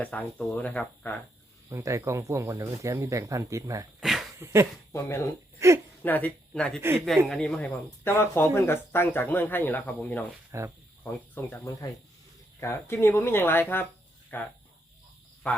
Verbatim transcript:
สางตัวนะครับอ่าเมืองใต้กองพ่วงคนเดียวเทียนมีแบ่งพันติดมาว่าแม่นหน้าทิศหน้าทิศติดแบ่งอันนี้มาให้ผมแต่ว่าของเพิ่นก็ตั้งจากเมืองไทยอยู่แล้วครับผมพี่น้องครับของส่งจากเมืองไทยกับคลิปนี้ผมมีอย่างไรครับกับ